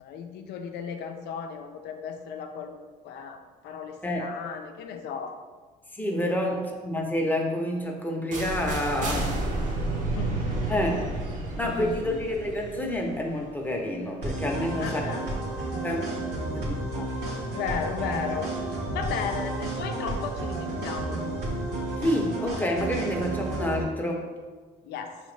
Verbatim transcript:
i titoli delle canzoni, ma potrebbe essere la qualunque, eh, parole Eh, strane, che ne so. sì, però, ma se la comincio a complicare... Eh, no, quei titoli delle canzoni è, è molto carino, perché almeno sai... sai un po' di po'. Vero, vero. Va bene, poi tra un po' ci risentiamo. Sì, ok, magari ne facciamo un altro. Yes.